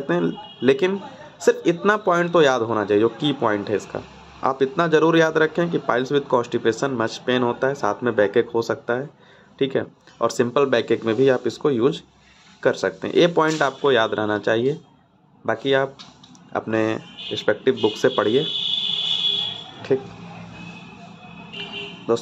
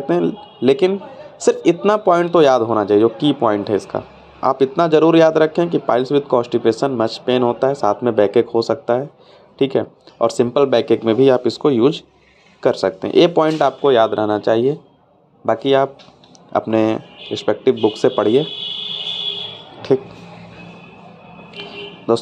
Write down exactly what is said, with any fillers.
हैं, लेकिन सिर्फ इतना पॉइंट तो याद होना चाहिए जो की पॉइंट है इसका। आप इतना ज़रूर याद रखें कि piles with constipation much pain होता है, साथ में बैकएक हो सकता है, ठीक है, और सिंपल बैकएक में भी आप इसको यूज कर सकते हैं। ये पॉइंट आपको याद रहना चाहिए। बाकी आप अपने रिस्पेक्टिव बुक से पढ़िए, ठीक।